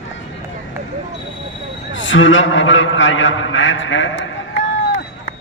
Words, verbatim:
सोलह ओवरों का यह मैच है।